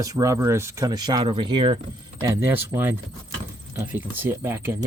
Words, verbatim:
This rubber is kind of shot over here, and this one, I don't know if you can see it back in